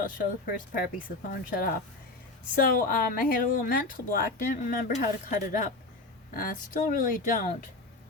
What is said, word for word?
I'll show the first part because the phone shut off. So um, I had a little mental block, didn't remember how to cut it up. Uh, still really don't.